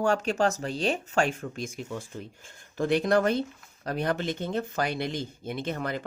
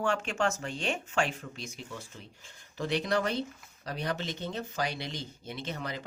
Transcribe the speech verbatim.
आपके पास भाई ये फाइव रुपीज़ की कॉस्ट हुई। तो देखना भाई अब यहाँ पे लिखेंगे फाइनली, यानी कि हमारे